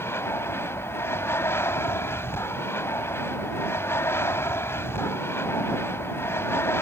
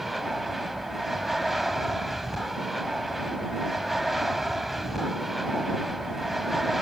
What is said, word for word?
(no speech)